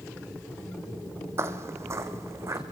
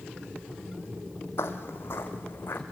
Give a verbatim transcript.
(no speech)